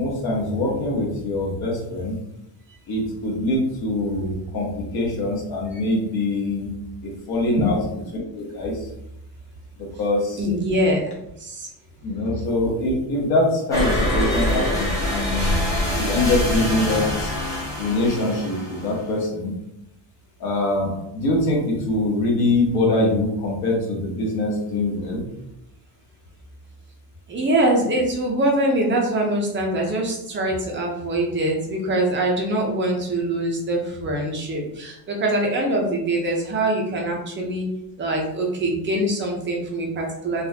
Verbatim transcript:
Most times, working with your best friend, it could lead to complications and maybe a falling out between you guys because yes, you know. So if, if that's kind of situation happens and you end up losing that relationship with that person, uh, do you think it will really bother you compared to the business doing well? Yes, it will bother me. That's why most times I just try to avoid it because I do not want to lose the friendship. Because at the end of the day, that's how you can actually like okay gain something from a particular